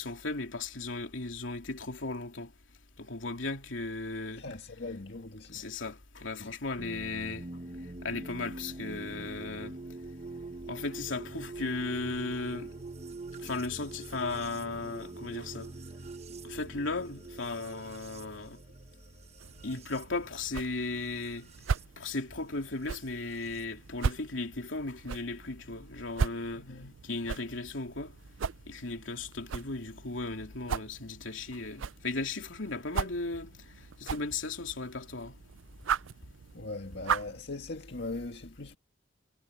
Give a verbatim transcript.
sont faibles, mais parce qu'ils ont, ils ont été trop forts longtemps. Donc on voit bien que... Ah, celle-là est lourde aussi. C'est ça. Ouais, franchement, elle est... elle est pas mal, parce que... En fait, ça prouve que... Enfin, le senti... Enfin... Comment dire ça? En fait, l'homme... Enfin... Il pleure pas pour ses... pour ses propres faiblesses, mais pour le fait qu'il ait été fort, mais qu'il ne l'est plus, tu vois. Genre, euh, qu'il y ait une régression ou quoi. Et qu'il n'est plus à son top niveau, et du coup, ouais, honnêtement, c'est d'Itachi. Euh... Enfin, Itachi, franchement, il a pas mal de, de très bonnes citations sur son répertoire. Ouais, bah, c'est celle qui m'avait aussi plus